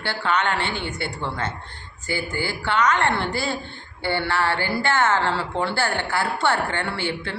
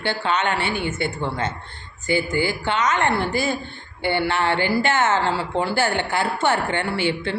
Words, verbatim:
காளானை நீங்கள் சேர்த்துக்கோங்க. சேர்த்து காளான் வந்து நான் ரெண்டாக நம்ம இப்போ வந்து அதில் கருப்பாக இருக்கிற நம்ம எப்போயுமே